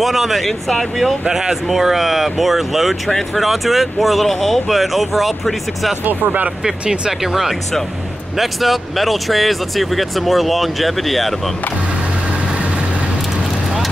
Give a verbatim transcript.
One on the inside wheel that has more uh, more load transferred onto it, more a little hole, but overall pretty successful for about a fifteen second run. I think so. Next up, metal trays. Let's see if we get some more longevity out of them.